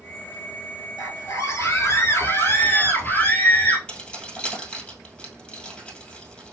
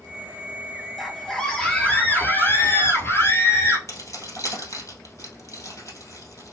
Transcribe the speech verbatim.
(no speech)